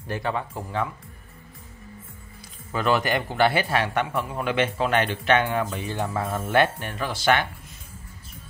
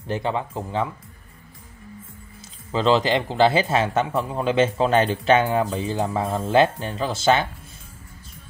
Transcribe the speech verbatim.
để các bác cùng ngắm. Vừa rồi thì em cũng đã hết hàng tám không Honda B. Con này được trang bị là màn hình led nên rất là sáng.